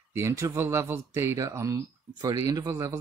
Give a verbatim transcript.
The interval level data um, for the interval level